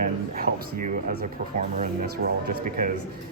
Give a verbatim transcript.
and helps you as a performer in this role, just because